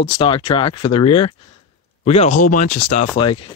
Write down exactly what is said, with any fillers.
stock track for the rear. We got a whole bunch of stuff like